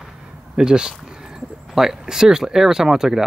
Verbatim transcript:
It just, like, seriously, every time I took it out,